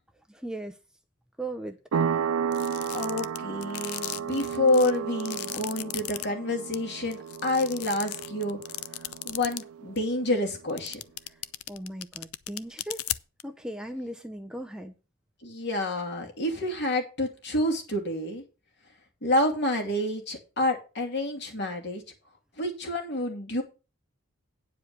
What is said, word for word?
Yes, go with. Okay, before we go into the conversation, I will ask you one dangerous question. Oh my god, dangerous? Okay, I'm listening. Go ahead. Yeah, if you had to choose today, love marriage or arranged marriage, which one would you